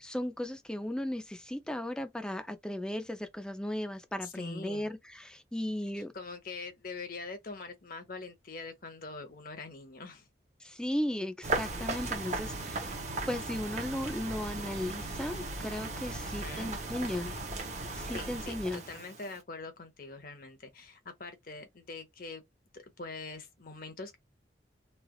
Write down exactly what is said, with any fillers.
son cosas que uno necesita ahora para atreverse a hacer cosas nuevas, para Sí, aprender y como que debería de tomar más valentía de cuando uno era niño. sí, exactamente. Entonces, pues si uno lo, lo analiza, creo que sí te enseña, sí te Sí, sí, enseña. totalmente de acuerdo contigo realmente. Aparte de que, t- pues, momentos